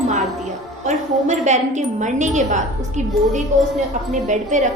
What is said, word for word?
मार दिया और होमर बैरन के मरने के बाद उसकी बॉडी को उसने अपने बेड पे रख